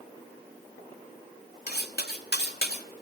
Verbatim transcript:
(no speech)